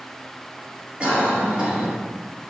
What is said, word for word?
(no speech)